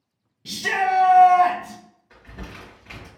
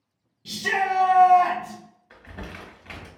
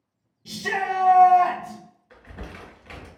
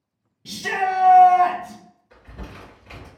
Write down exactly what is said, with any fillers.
Shit!